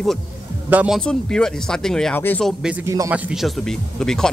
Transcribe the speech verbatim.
Food. The monsoon period is starting already, okay, so basically not much fishes to be to be caught.